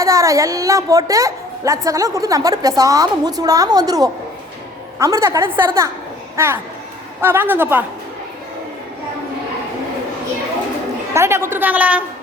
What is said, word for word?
ஆதாரம் எல்லாம் போட்டு லட்சக்கணக்கில் கொடுத்து நம்ம பேசாமல் மூச்சு விடாமல் வந்துடுவோம். அமிர்தா கடைசி சார் தான். ஆ வாங்கங்கப்பா. கரெக்டாக கொடுத்துருக்காங்களா?